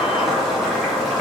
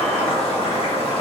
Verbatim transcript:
(no speech)